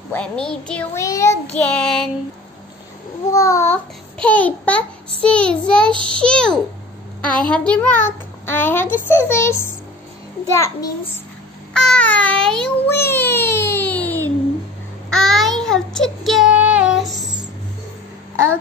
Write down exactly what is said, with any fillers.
Let me do it again. Rock, paper, scissors, shoot. I have the rock. I have the scissors. That means I win. I have to guess.